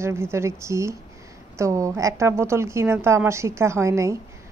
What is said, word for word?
এর ভিতরে কি তো একটা বোতল কিনে তো আমার শিক্ষা হয় নাই